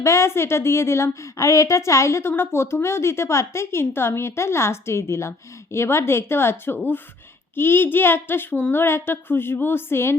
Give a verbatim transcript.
ব্যাস এটা দিয়ে দিলাম। আর এটা চাইলে তোমরা প্রথমেও দিতে পারতে, কিন্তু আমি এটা লাস্টেই দিলাম। এবার দেখতে পাচ্ছ উফ কি যে একটা সুন্দর একটা খুশবু সেন্ট